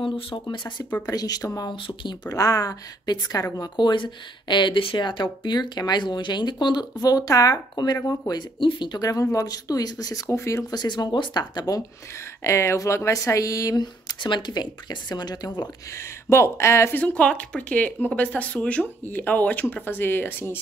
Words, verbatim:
quando o sol começar a se pôr pra gente tomar um suquinho por lá, petiscar alguma coisa, é, descer até o pier, que é mais longe ainda, e quando voltar, comer alguma coisa. Enfim, tô gravando vlog de tudo isso, vocês confiram que vocês vão gostar, tá bom? É, o vlog vai sair semana que vem, porque essa semana já tem um vlog. Bom, é, fiz um coque, porque meu cabelo tá sujo, e é ótimo pra fazer, assim,